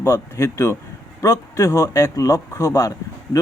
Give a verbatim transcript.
বদ হেতু প্রত্যহ এক লক্ষ বার